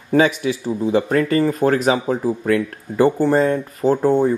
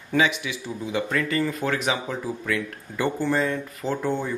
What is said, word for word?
Next is to do the printing. For example, to print document, photo, you